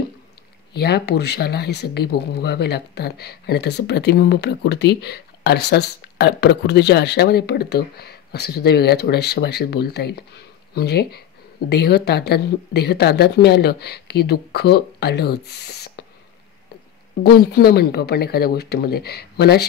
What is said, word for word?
या पुरुषाला हे सगळे भोगभोगावे लागतात आणि त्याचं प्रतिबिंब प्रकृती आरसास प्रकृतीच्या आरशामध्ये पडतं असं सुद्धा वेगळ्या थोड्याशा भाषेत बोलता येईल. म्हणजे देह तादात देह तादात्म्य आलं की दुःख आलंच. गुंतणं म्हणतो आपण एखाद्या गोष्टीमध्ये. मनाशी